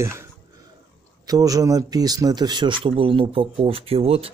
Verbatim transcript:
Тоже написано, это все, что было на упаковке. Вот